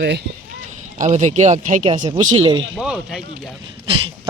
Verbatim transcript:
હવે આ બધા કેવા થાક્યા છે પૂછી લેવી. બહુ થાકી ગયા.